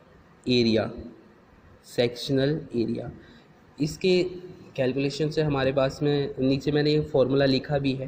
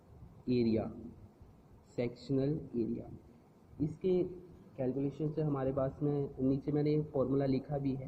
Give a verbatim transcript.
Area, sectional area. इसके calculation से हमारे पास में नीचे मैंने ये फार्मूला लिखा भी है